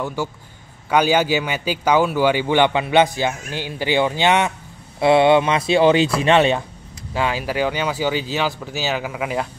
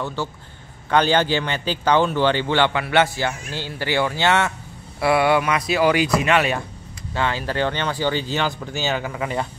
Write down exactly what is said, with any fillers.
Untuk Calya G-Matic tahun dua ribu delapan belas ya. Ini interiornya uh, masih original ya. Nah, interiornya masih original sepertinya rekan-rekan ya.